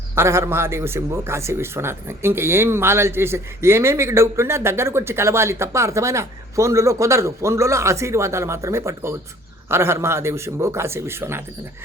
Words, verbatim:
హరహర మహాదేవ శంభో కాశీ విశ్వనాథం. ఇంకా ఏం మాలలు చేసి ఏమేమి మీకు డౌట్ ఉన్నా దగ్గరకు వచ్చి కలవాలి తప్ప అర్థమైన ఫోన్లలో కుదరదు. ఫోన్లలో ఆశీర్వాదాలు మాత్రమే పట్టుకోవచ్చు. హరహర మహాదేవ శంభో కాశీ విశ్వనాథం.